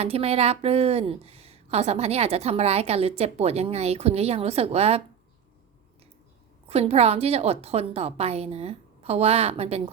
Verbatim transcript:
ที่ไม่ราบรื่นความสัมพันธ์ที่อาจจะทำร้ายกันหรือเจ็บปวดยังไงคุณก็ยังรู้สึกว่าคุณพร้อมที่จะอดทนต่อไปนะเพราะว่ามันเป็น